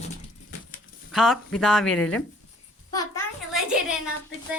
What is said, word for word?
Kalk bir daha verelim. Bak ben yıla Ceren'e attıkları.